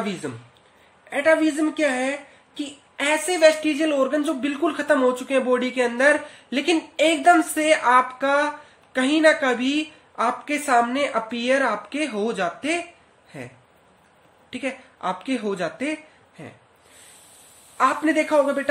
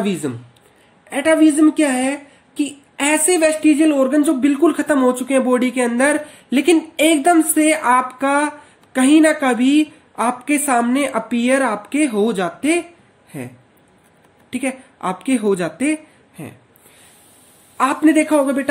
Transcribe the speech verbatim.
एटाविज्म। एटाविज्म क्या है कि ऐसे वेस्टिजियल ऑर्गन जो बिल्कुल खत्म हो चुके हैं बॉडी के अंदर, लेकिन एकदम से आपका कहीं ना कभी आपके सामने अपीयर आपके हो जाते हैं। ठीक है, आपके हो जाते हैं। आपने देखा होगा बेटा